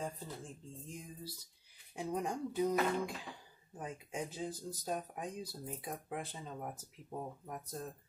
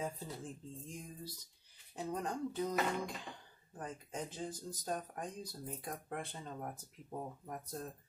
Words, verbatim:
definitely be used. And when I'm doing like edges and stuff, I use a makeup brush. I know lots of people, lots of